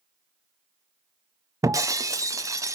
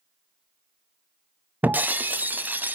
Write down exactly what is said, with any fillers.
(no speech)